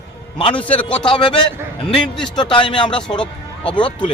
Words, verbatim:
মানুষের কথা ভেবে নির্দিষ্ট টাইমে আমরা সড়ক অবরোধ তুলে